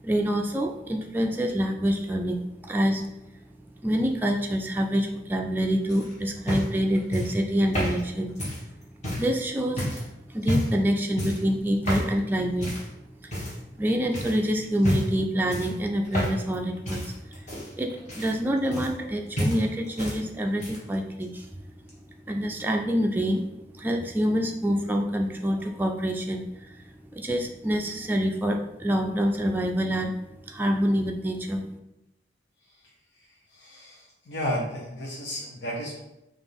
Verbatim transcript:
Rain also influences language learning, as many cultures have rich vocabulary to describe rain intensity and direction. This shows deep connection between people and climate. Rain encourages humility, planning, and awareness all at once. It does not demand attention, yet it changes everything quietly. Understanding rain helps humans move from control to cooperation, which is necessary for long term survival and harmony with nature. Yeah, th- this is that is